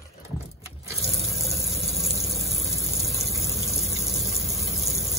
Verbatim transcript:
(no speech)